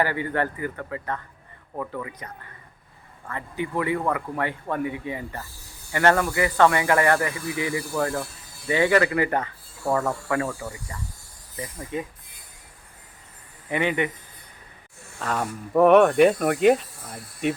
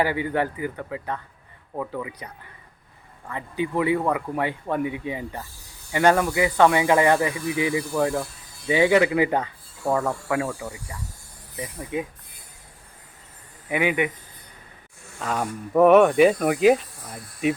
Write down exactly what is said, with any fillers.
വിരുദാൽ തീർത്തപ്പെട്ട autorickshaw അടിപൊളി വർക്കുമായി വന്നിരിക്കുകയാണ് കേട്ടോ. എന്നാൽ നമുക്ക് സമയം കളയാതെ വീഡിയോയിലേക്ക് പോയാലോ. വേഗം എടുക്കണ കേട്ടാ കൊളപ്പൻ ഓട്ടോറിക്ഷ. നോക്കിയേ എങ്ങനെയുണ്ട്. അമ്പോ അതെ നോക്കിയേ അടി